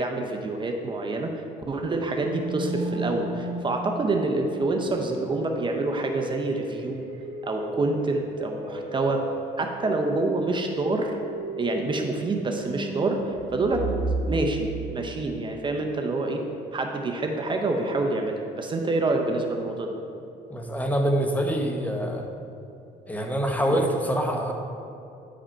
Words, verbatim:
يعمل فيديوهات معينه، كل الحاجات دي بتصرف في الاول. فاعتقد ان الانفلونسرز اللي هم بيعملوا حاجه زي ريفيو او كونتنت او محتوى حتى لو هو مش ضار، يعني مش مفيد بس مش ضار، فدول ماشي ماشيين، يعني فاهم انت اللي هو ايه، حد بيحب حاجه وبيحاول يعملها. بس انت ايه رايك بالنسبه للموضوع ده؟ بس انا بالنسبه لي آه، يعني انا حاولت بصراحه